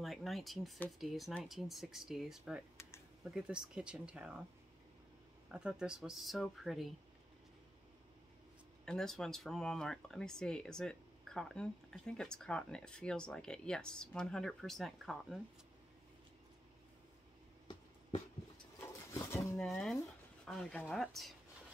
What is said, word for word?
like nineteen fifties, nineteen sixties, but look at this kitchen towel. I thought this was so pretty. And this one's from Walmart. Let me see, is it cotton? I think it's cotton. It feels like it. Yes, one hundred percent cotton. And then I got